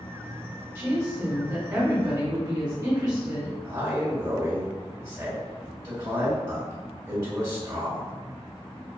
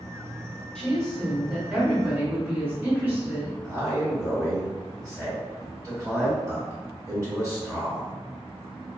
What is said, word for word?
She assumed that everybody would be as interested. "I am going," he said, "to climb up into a straw."